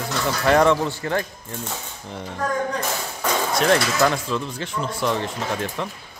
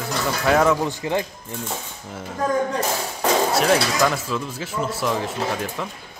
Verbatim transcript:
Mesela tayyorroq bo'lish kerak. Endi kerak deb tanishtirdi bizga, shuni hisobiga shunaqa deyapman.